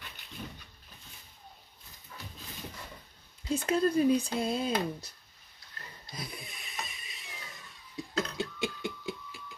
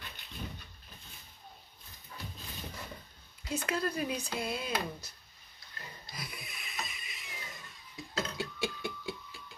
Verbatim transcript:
He's got it in his hand.